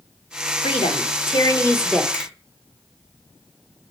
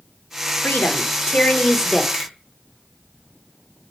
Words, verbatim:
Freedom, Tyranny's Dick.